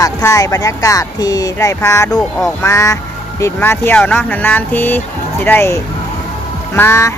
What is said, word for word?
อยากถ่ายบรรยากาศที่ได้พาลูกออกมาดินมาเที่ยวเนาะนานๆที่ที่ได้มา